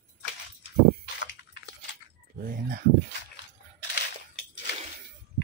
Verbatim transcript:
Ayan na.